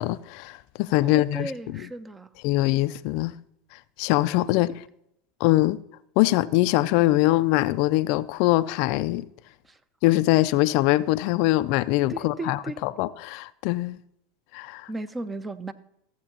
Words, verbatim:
但反正就是对，是的。挺有意思的。小时候，对，嗯，我小，你小时候有没有买过那个库洛牌？就是在什么小卖部，他会有买那种对库洛牌或对对，淘宝。对，没错没错，买。